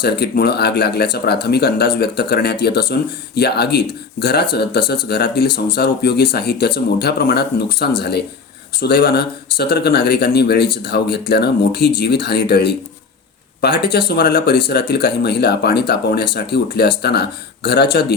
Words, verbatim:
सर्किटमुळे आग लागल्याचा प्राथमिक अंदाज व्यक्त करण्यात येत असून या आगीत घराचं तसंच घरातील संसार उपयोगी साहित्याचं मोठ्या प्रमाणात नुकसान झाले। सुदैवानं सतर्क नागरिकांनी वेळीच धाव घेतल्यानं मोठी जीवितहानी टळली। पहाटेच्या सुमाराला परिसरातील काही महिला पाणी तापवण्यासाठी उठल्या असताना घराच्या